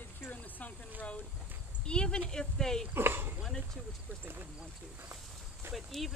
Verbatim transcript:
here in the sunken road, even if they wanted to, which of course they wouldn't want to, but even